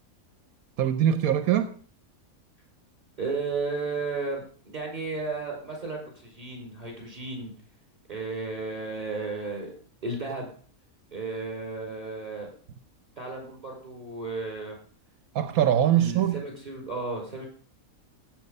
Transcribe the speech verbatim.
طب اديني اختيارات كده. آه، يعني آه، مثلا اكسجين، هيدروجين، آه، الذهب، آه، تعال نقول برضو آه، اكتر عنصر. السامي اكسيد اه سامي